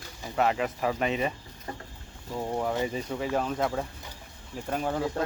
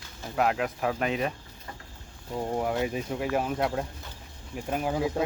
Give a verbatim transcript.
કેમ કે આગળ સ્થળ નહીં રહે. તો હવે જઈશું કઈ જવાનું છે આપણે નેત્રંગવાળા